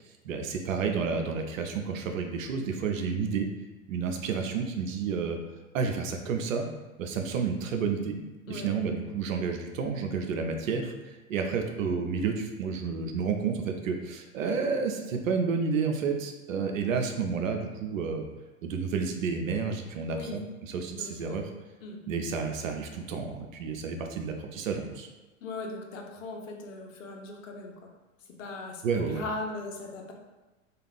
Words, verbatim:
Bah, c'est pareil dans la dans la création quand je fabrique des choses, des fois j'ai une idée, une inspiration qui me dit, heu: «Ah je vais faire ça comme ça», bah, ça me semble une très bonne idée et Ouais. finalement, bah, du coup j'engage du temps, j'engage de la matière et après t au milieu tu moi je je me rends compte en fait que, heu, c'était pas une bonne idée en fait, heu et là à ce moment-là du coup, heu, de nouvelles idées émergent et puis on apprend Mmh. comme ça aussi de Mmh. ses erreurs. Mmh. Mais ça ça arrive tout le temps et puis ça fait partie de l'apprentissage en plus. Ouais, ouais, donc tu apprends en fait, heu, au fur et à mesure quand même quoi. C'est pas c'est Ouais, pas ouais, ouais. grave, ça va pas